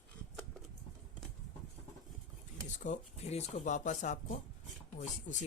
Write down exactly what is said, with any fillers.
फिर इसको फिर इसको वापस आपको उसी